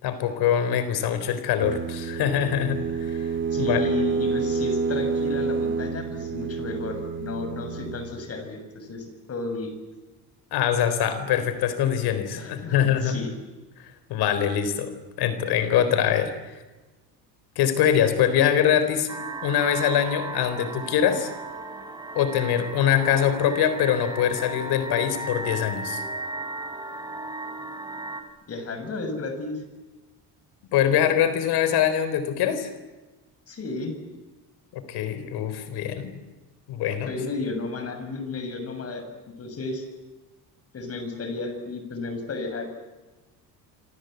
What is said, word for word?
Tampoco me gusta mucho el calor. Vale. Sí, y pues si es tranquila la montaña, pues es mucho mejor. No, no soy tan sociable, entonces todo bien. Ah, o sea, está, perfectas condiciones. Sí. Vale, listo. Ent- Tengo otra, a ver. ¿Qué escogerías? ¿Poder viajar gratis una vez al año a donde tú quieras? ¿O tener una casa propia pero no poder salir del país por diez años? Viajando es gratis. ¿Poder viajar gratis una vez al año donde tú quieras? Sí. Ok, uff, bien. Bueno, Soy medio nómada, medio nómada, entonces pues me gustaría, y pues me gusta viajar.